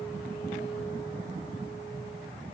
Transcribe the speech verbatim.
(no speech)